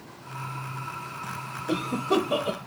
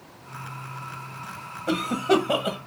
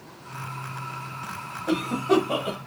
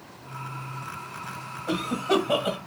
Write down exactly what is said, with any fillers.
(no speech)